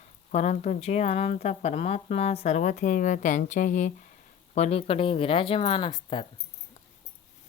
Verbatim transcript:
परंतु जे अनंत परमात्मा सर्वथैव त्यांच्याही पलीकडे विराजमान असतात